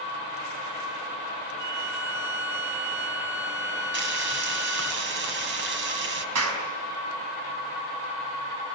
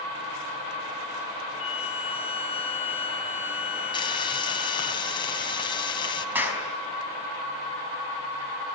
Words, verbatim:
(no speech)